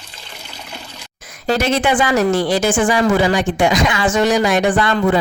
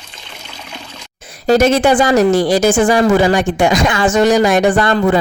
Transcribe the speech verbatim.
এটা কিতা জানেননি? এটা হচ্ছে জাম্বুরা না কিতা? আসলে না, এটা জাম্বুরা।